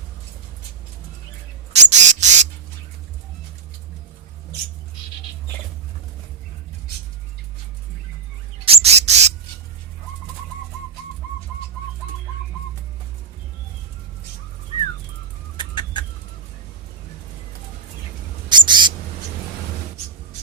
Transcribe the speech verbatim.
(no speech)